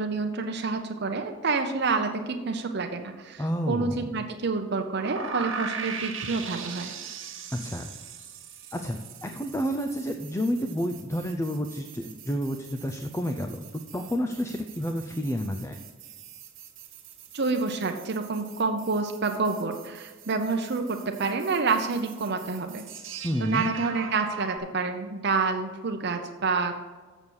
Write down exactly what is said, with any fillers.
নিয়ন্ত্রণে সাহায্য করে, তাই আসলে আলাদা কীটনাশক লাগে না। ও! অণুজীব মাটিকে উর্বর করে, ফলে ফসলের বৃদ্ধিও ভালো হয়। আচ্ছা, আচ্ছা। এখন তাহলে হচ্ছে যে জমিতে বই ধরেন জৈব বৈচিত্র্য জৈব বৈচিত্র্যটা আসলে কমে গেল। তো তখন আসলে সেটা কিভাবে ফিরিয়ে আনা যায়? জৈব সার যেরকম কম্পোস্ট বা গোবর ব্যবহার শুরু করতে পারেন আর রাসায়নিক কমাতে হবে। তো হুম। নানা ধরনের গাছ লাগাতে পারেন, ডাল, ফুল গাছ বা